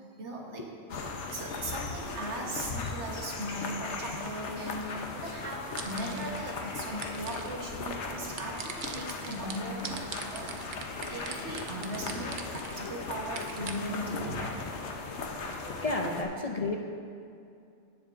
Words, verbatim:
You know, like so something as simple as a smile or a chocolate can can have measurable effects on how we actually start to wonder what happened. Like if we underestimate the practical part of human intelligence. Yeah, that's a great